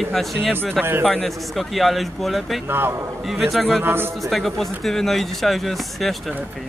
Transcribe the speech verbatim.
Znaczy nie były takie fajne skoki, ale już było lepiej i wyciągłem po prostu z tego pozytywy, no i dzisiaj już jest jeszcze lepiej.